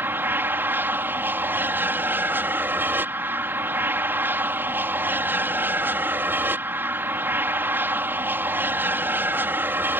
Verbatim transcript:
(no speech)